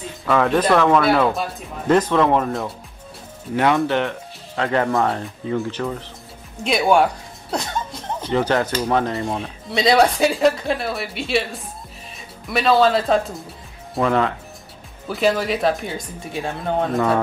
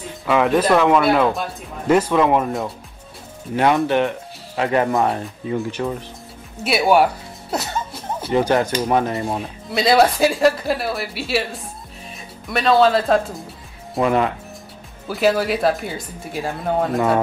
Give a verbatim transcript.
Alright, this is what I want to know. This is what I want to know. Now that I got mine, you gonna get yours? Get what? Your tattoo with my name on it. Me never said you're gonna wear beers. Me don't want a tattoo. Why not? We can go get a piercing together. I don't want a tattoo.